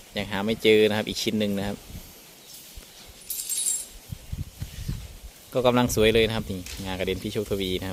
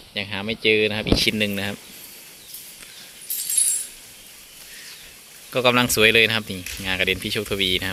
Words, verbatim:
ยังหาไม่เจอนะครับอีกชิ้นหนึ่งนะครับก็กำลังสวยเลยนะครับนี่งากระเด็นพี่โชคทวีนะครับ